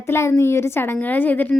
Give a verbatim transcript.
ത്തിലായിരുന്നു ഈ ഒരു ചടങ്ങുകൾ ചെയ്തിട്ടുണ്ട്.